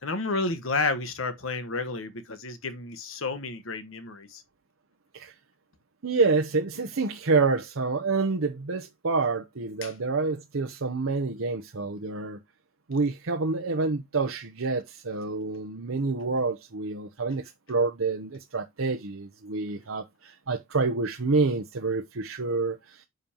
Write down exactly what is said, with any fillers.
And I'm really glad we started playing regularly because it's given me so many great memories. Yes, same here. So, and the best part is that there are still so many games out there we haven't even touched yet. So many worlds we haven't explored the, the strategies. We have a try which means the very future.